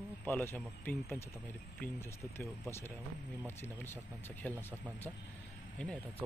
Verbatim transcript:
पलछेउमा पिङ पनि छ, तपाईँले पिङ जस्तो त्यो बसेर मच्छिना पनि सक्नुहुन्छ, खेल्न सक्नुहुन्छ हैन। यता